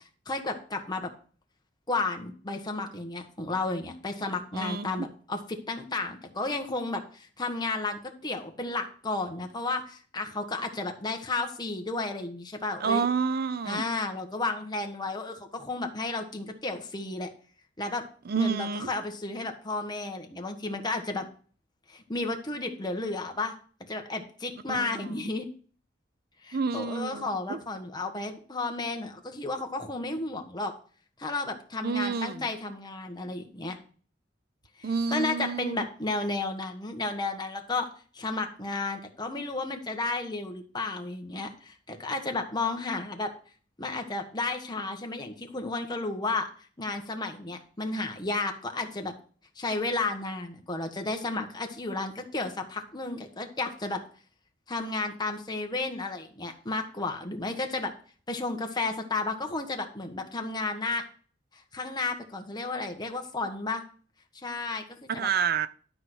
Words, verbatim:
ค่อยแบบกลับมาแบบกวาดใบสมัครอย่างเงี้ยของเราอย่างเงี้ยไปสมัครงานตามแบบออฟฟิศต่างๆแต่ก็ยังคงแบบทำงานร้านก๋วยเตี๋ยวเป็นหลักก่อนนะเพราะว่าอ่ะเขาก็อาจจะแบบได้ข้าวฟรีด้วยอะไรอย่างงี้ใช่ป่ะอ๋อเอ้ยอ่าเราก็วางแพลนไว้ว่าเออเขาก็คงแบบให้เรากินก๋วยเตี๋ยวฟรีแหละแล้วแบบอืเงินเราก็ค่อยเอาไปมซื้อให้แบบพ่อแม่อะไรเงี้ยบางทีมันก็อาจจะแบบมีวัตถุดิบเหลือๆป่ะอาจจะแบบแอบจิกอืมาอย่างงี้ มอืบอกเออขอมแบบขอหนูเอาไปให้พ่อแม่หน่อยก็คิดว่าเขาก็คงไม่ห่วงหรอกถ้าเราแบบอืทำงานตั้งใจมทำงานอะไรอย่างเงี้ยอืก็น่าจะเป็นแบบมแนวแนวนั้นแนวแนวนั้นแล้วก็สมัครงานแต่ก็ไม่รู้ว่ามันจะได้เร็วหรือเปล่าอย่างเงี้ยแต่ก็อาจจะแบบมองหาแบบมันอาจจะได้ช้าใช่ไหมอย่างที่คุณอ้วนก็รู้ว่างานสมัยเนี้ยมันหายากก็อาจจะแบบใช้เวลานานกว่าเราจะได้สมัครก็อาจจะอยู่ร้านก็เกี่ยวสักพักหนึ่งแต่ก็อยากจะแบบ ทำงานตามเซเว่นอะไรอย่างเงี้ยมากกว่าหรือไม่ก็จะแบบไปชงกาแฟสตาร์บัคก็คงจะแบบเหมือนแบบทำงานหน้าข้างหน้าไปก่อนเขาเรียกว่าอะไรเรียกว่าฟอนต์บ้างใช่ก็คืออาหาจะแบบร